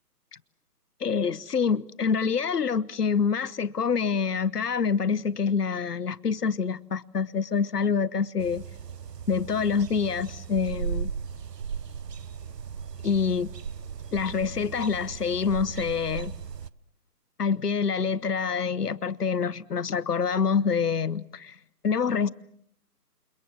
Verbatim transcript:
Eh, sí, en realidad lo que más se come acá me parece que es la- las pizzas y las pastas. Eso es algo de casi de todos los días. Eh, y las recetas las seguimos eh, al pie de la letra y aparte nos, nos acordamos de... Tenemos recetas